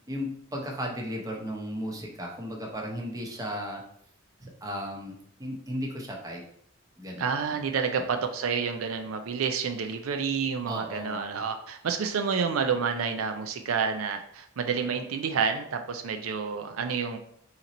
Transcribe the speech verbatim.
Yung pagkaka-deliver nung musika kumbaga parang hindi siya, um, hin hindi ko siya type, gano'n. Ah, 'di talaga patok sa'yo yung gano'n, mabilis yung delivery, yung mga gano'n, Oo. oo. Mas gusto mo yung malumanay na musika na madaling maintindihan tapos medyo ano yung